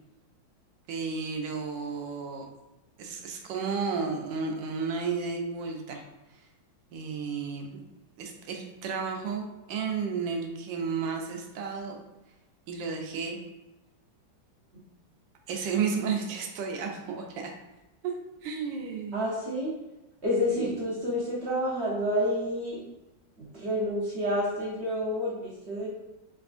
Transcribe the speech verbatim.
pero es, es como un, una ida y vuelta. Eh, es el trabajo en el que más he estado y lo dejé, es el mismo en el que estoy ahora. Ah, sí. Es decir, tú estuviste trabajando ahí, renunciaste y luego volviste de...